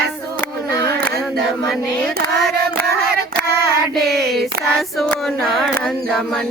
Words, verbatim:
સાસુ નણંદ મને ઘર બહાર કાઢે, સાસુ નણંદ મને